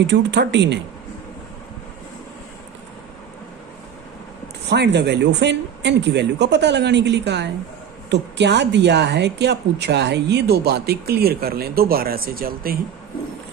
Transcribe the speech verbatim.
Magnitude thirteen है। Find the value of N, N की value का पता लगाने के लिए कहा है। तो क्या दिया है, क्या पूछा है, ये दो बातें क्लियर कर लें। दोबारा से चलते हैं।